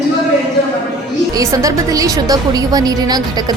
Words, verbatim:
ಈ ಸಂದರ್ಭದಲ್ಲಿ ಶುದ್ಧ ಕುಡಿಯುವ ನೀರಿನ ಘಟಕದ